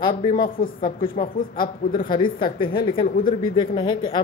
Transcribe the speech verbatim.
अब भी महफूज, सब कुछ महफूज, आप उधर खरीद सकते हैं, लेकिन उधर भी देखना है कि आप